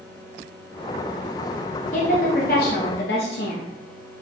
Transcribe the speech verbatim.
Give the professional the best chance.